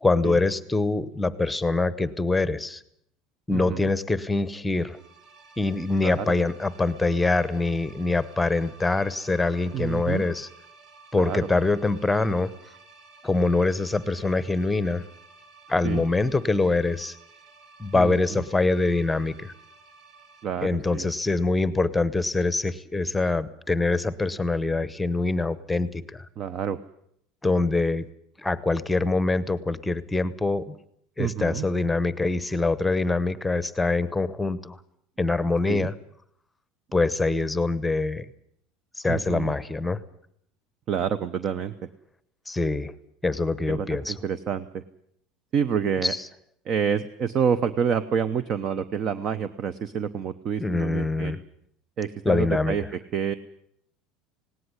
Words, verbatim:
Cuando eres tú la persona que tú eres, no Ujú. tienes que fingir y ni Claro. apayan apantallar, ni ni aparentar ser alguien que no Ujú. eres, porque Claro. tarde o temprano, como no eres esa persona genuina, al Sí. momento que lo eres, va a haber esa Ujú. falla de dinámica. Claro, sí. Entonces, sí es muy importante ser ese esa tener esa personalidad genuina, auténtica, Claro. donde a cualquier momento, cualquier tiempo, está Ujú. esa dinámica, y si la otra dinámica está en conjunto, en Sí. armonía, pues ahí es donde se hace la Ujú. magia, ¿no? Claro, completamente. Sí, eso es lo que Es yo bastante pienso. interesante. Sí, porque, S eh, esos factores apoyan mucho, ¿no? Lo que es la magia, por así decirlo, como tú dices, ¿no? De Mm, que la existen los detalles dinámica. pequeños